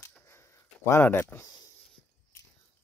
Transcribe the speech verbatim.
Quá là đẹp.